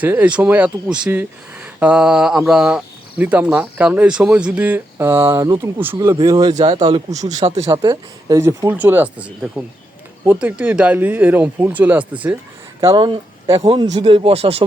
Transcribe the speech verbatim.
এই সময় এত কুশি আমরা নিতাম না, কারণ এই সময় যদি নতুন কুশিগুলো বের হয়ে যায় তাহলে কুশির সাথে সাথে এই যে ফুল চলে আসতেছে, দেখুন প্রত্যেকটি ডাইলি এরকম ফুল চলে আসতেছে। কারণ এখন যদি এই বর্ষার সময়